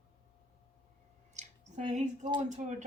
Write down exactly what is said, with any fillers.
So he's going to a